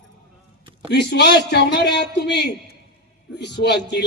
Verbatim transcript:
विश्वास ठेवणारे आहात तुम्ही, विश्वास दिला